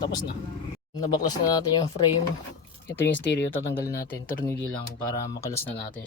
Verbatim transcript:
Tapos na. Nabaklas na natin yung frame. Ito yung stereo, tatanggalin natin. Tornilyo lang para makalas na natin.